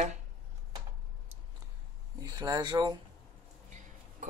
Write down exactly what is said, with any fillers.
Niech leżą.